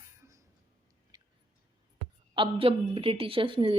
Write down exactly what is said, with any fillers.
अब जब ब्रिटिशर्स ने